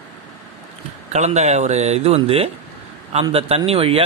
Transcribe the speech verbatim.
கலந்த ஒரு இது வந்து அந்த தண்ணி வழியாக